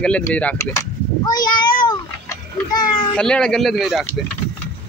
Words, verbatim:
गले दे रख दे थल्ले वाले गले दे रख दे।